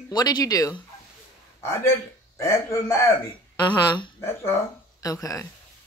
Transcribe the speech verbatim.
What did you do? I just asked her to marry me. Uh-huh. That's all. Okay.